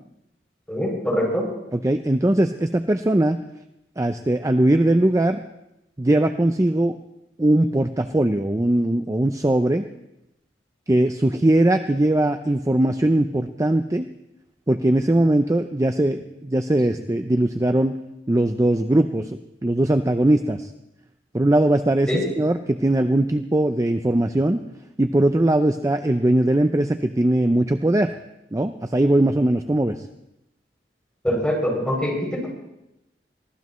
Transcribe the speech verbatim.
¿Sí? Correcto. Ok, entonces esta persona, este, al huir del lugar, lleva consigo un portafolio un, un, o un sobre que sugiera que lleva información importante, porque en ese momento ya se, ya se este, dilucidaron los dos grupos, los dos antagonistas. Por un lado va a estar ese sí. señor que tiene algún tipo de información, y por otro lado está el dueño de la empresa que tiene mucho poder, ¿no? Hasta ahí voy más o menos, ¿cómo ves? Perfecto, ok.